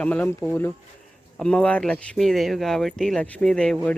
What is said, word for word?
కమలం పూలు. అమ్మవారు లక్ష్మీదేవి కాబట్టి లక్ష్మీదేవి